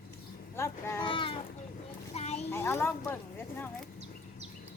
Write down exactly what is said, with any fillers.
รอบกาให้เอาลองเบิ่งเด้อพี่น้องเอ้ย